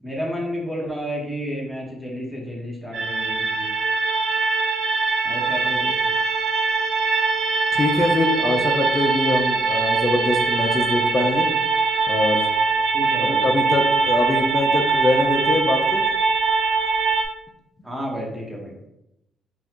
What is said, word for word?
मेरा मन भी बोल रहा है कि मैच जल्दी से जल्दी स्टार्ट करने के लिए। और क्या रोहित? ठीक है, फिर आशा करते हैं कि हम अ, ज़बरदस्त मैचेस देख पाएंगे। और ठीक है अभी भाई। अभी तक अभी इतना ही तक रहने देते हैं बात को। हाँ भाई ठीक है भाई।